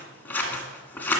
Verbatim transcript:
(no speech)